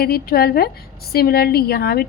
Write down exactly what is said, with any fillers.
दी twelve है। Similarly यहाँ भी